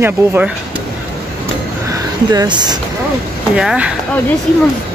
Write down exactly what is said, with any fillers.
Naar boven. Dus, oh. Ja. Oh, dit is iemand